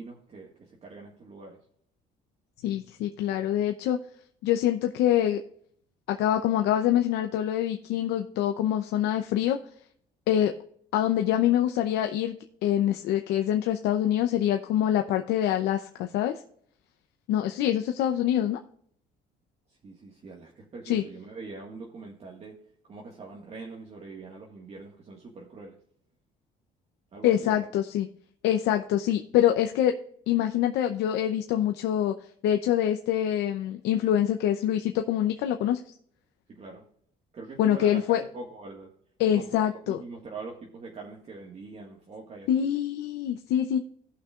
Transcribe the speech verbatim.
que, que se cargan estos lugares. Sí, sí, claro. De hecho, yo siento que acaba, como acabas de mencionar todo lo de Vikingo y todo como zona de frío, eh, a donde yo a mí me gustaría ir, en, es- eh, que es dentro de Estados Unidos, sería como la parte de Alaska, ¿sabes? No, sí, eso es Estados Unidos, ¿no? Sí, sí, sí, Alaska es precioso. Sí. Yo me veía un documental de cómo cazaban renos y sobrevivían a los inviernos que son súper crueles. Algo así era. Exacto, sí, exacto, sí, pero es que imagínate, yo he visto mucho, de hecho, de este mm, influencer que es Luisito Comunica, ¿lo conoces? Sí, claro. Creo que Bueno, estuvo en que él Alaska fue, hace poco, ¿verdad? Y compraba co- y exacto, y mostraba los tipos de carnes que vendían, foca y así. sí, sí, sí,